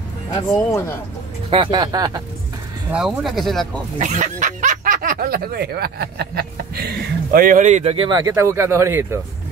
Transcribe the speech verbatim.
Hago una. La una que se la come. La hueva. Oye, Jorgito, ¿qué más? ¿Qué estás buscando, Jorgito?